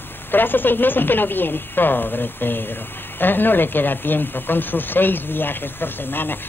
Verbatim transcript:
Pero hace seis meses que no viene. Pobre Pedro. Eh, no le queda tiempo con sus seis viajes por semana